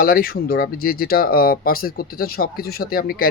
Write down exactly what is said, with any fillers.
কালারই সুন্দর। আপনি যে যেটা পারচেজ করতে চান সব কিছুর সাথে আপনি